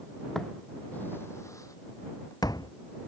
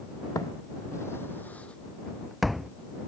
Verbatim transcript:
(no speech)